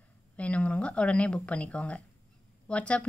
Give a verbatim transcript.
வேணுங்கிறவங்க உடனே புக் பண்ணிக்கோங்க. வாட்ஸ்அப்